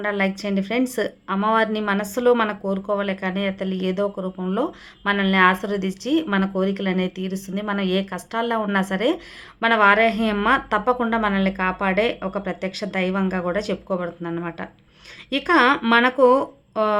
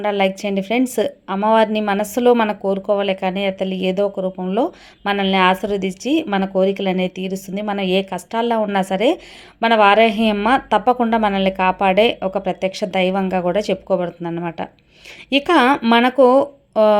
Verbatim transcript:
Like చేయండి friends. అమ్మవారిని మనస్సులో మనం కోరుకోవాలి కానీ తల్లి ఏదో ఒక రూపంలో మనల్ని ఆశీర్వదించి మన కోరికలు అనేవి తీరుస్తుంది. మనం ఏ కష్టాల్లో ఉన్నా సరే మన వారాహి అమ్మ తప్పకుండా మనల్ని కాపాడే ఒక ప్రత్యక్ష దైవంగా కూడా చెప్పుకోబడుతుంది అన్నమాట. ఇక మనకు